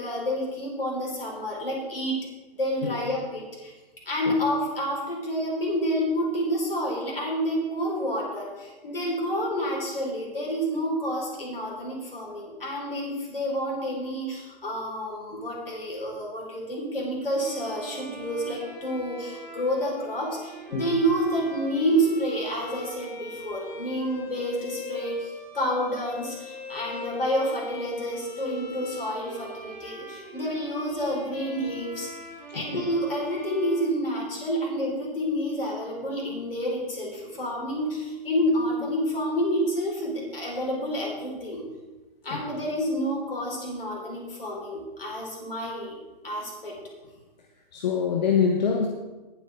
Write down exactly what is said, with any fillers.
uh, they will keep on the summer, like eat, they'll dry up it, and of, after dry up it, they'll put in the soil and they pour water. They grow naturally. There is no cost in organic farming. And if they want any um, what I, uh, what do you think chemicals uh, should use like to grow the crops, they use that neem spray as I said before, neem based spray, cow dungs, and biofertilizers to improve soil fertility. They will use uh, green leaves, and they will, everything is in natural and everything is available in there itself. Farming in organic farming itself available everything, and there is no cost in organic farming as my aspect. So then in terms